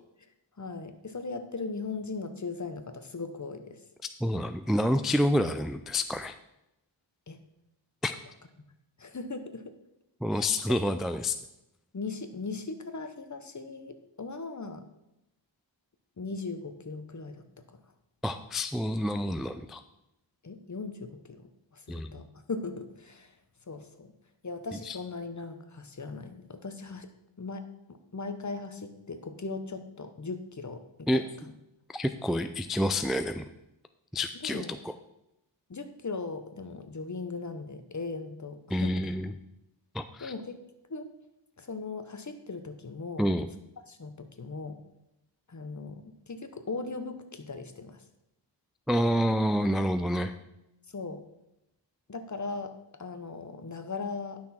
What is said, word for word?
はい。それやってる日本人の駐在員の方すごく多いです。そうなん、何キロぐらいあるんですかね。え、わかんない。この質問はダメです西、西から東はにじゅうごキロくらいだったかな。あ、そんなもんなんだ。え、よんじゅうごキロ忘れた。うん。そうそう。いや、私そんなに長く走らない。私は、毎、毎回走ってごキロちょっと、じゅっキロみたいなえ、感結構行きますね、でも。10じ。でも、キロとか。じゅっキロでもジョギングなんで、永遠と。えー、あ、でも結局、その走ってる時も、うん。スクワッシュの時も、あの、結局オーディオブック聞いたりしてます。ああ、なるほどね。そう。だから、あの、ながら